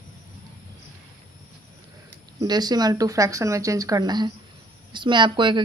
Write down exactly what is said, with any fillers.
Decimal to fraction में change करना है। इसमें आपको एक